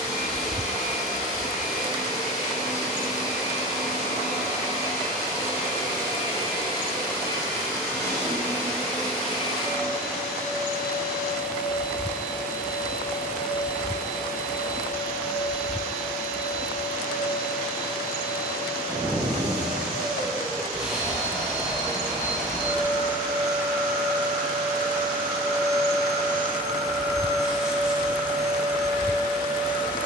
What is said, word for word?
(no speech)